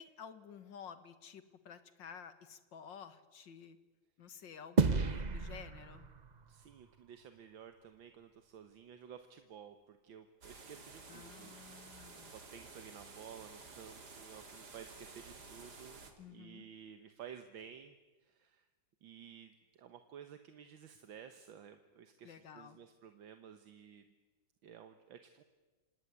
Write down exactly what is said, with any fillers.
Tem algum hobby, tipo praticar esporte, não sei, algo do gênero? Sim, o que me deixa melhor também quando eu tô sozinho é jogar futebol, porque eu eu esqueço de tudo. Só penso ali na bola, no campo, é o que me faz esquecer de tudo Uhum. e me faz bem. E é uma coisa que me desestressa, eu eu esqueço de todos os Legal. meus problemas e é um é tipo